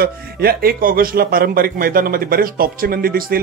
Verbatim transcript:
या एक ऑगस्टला पारंपरिक मैदानामध्ये बरेच टॉपचे नंदी दिसतील.